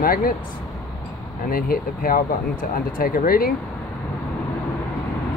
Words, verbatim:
magnets and then hit the power button to undertake a reading.